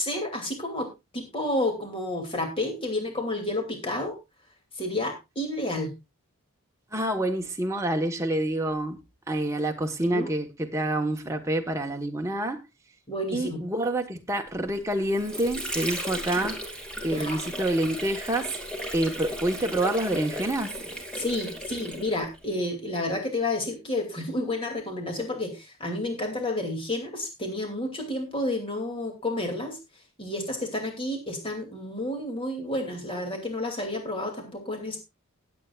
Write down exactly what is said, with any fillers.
ser así como tipo como frappé, que viene como el hielo picado, sería ideal. Ah, buenísimo, dale, ya le digo ahí a la cocina ¿Sí? que, que te haga un frappé para la limonada. Y Buenísimo. guarda que está re caliente, te dijo acá el guisito de lentejas. Eh, pr- ¿pudiste probar las berenjenas? Sí, sí, mira, eh, la verdad que te iba a decir que fue muy buena recomendación porque a mí me encantan las berenjenas, tenía mucho tiempo de no comerlas y estas que están aquí están muy, muy buenas, la verdad que no las había probado tampoco en este